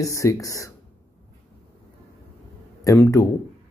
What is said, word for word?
six, M two